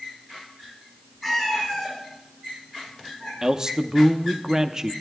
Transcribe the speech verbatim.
else the boon we grant you